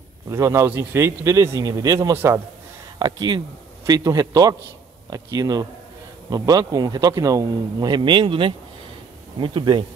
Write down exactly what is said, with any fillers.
do jornalzinho feito, belezinha, beleza, moçada? Aqui feito um retoque aqui no, no banco, um retoque não, um remendo, né? Muito bem.